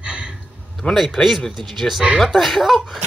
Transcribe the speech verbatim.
The one that he plays with, did you just say? What the hell?